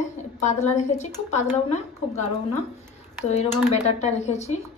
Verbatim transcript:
পাতলা রেখেছি, খুব পাতলাও না খুব গাঢ়ও না। তো এরকম ব্যাটারটা রেখেছি।